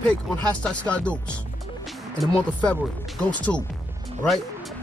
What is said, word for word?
pick on hashtag Sky Dukes in the month of February goes to, all right?